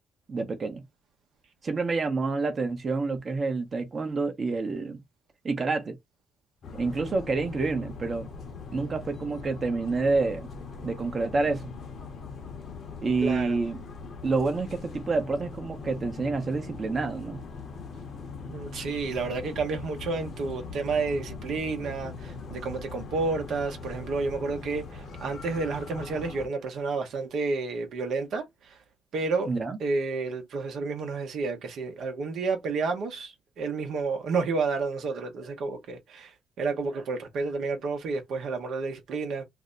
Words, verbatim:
de pequeño. Siempre me llamó la atención lo que es el taekwondo y el y karate. E incluso quería inscribirme, pero nunca fue como que terminé de, de concretar eso. Claro. Y lo bueno es que este tipo de deportes es como que te enseñan a ser disciplinado, ¿no? Sí, la verdad que cambias mucho en tu tema de disciplina, de cómo te comportas. Por ejemplo, yo me acuerdo que antes de las artes marciales yo era una persona bastante violenta, pero ¿Ya? eh, el profesor mismo nos decía que si algún día peleábamos, él mismo nos iba a dar a nosotros. Entonces como que era como que por el respeto también al profe y después el amor de la disciplina.